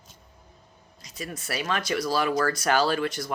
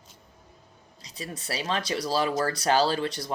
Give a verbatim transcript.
It didn't say much. It was a lot of word salad, which is why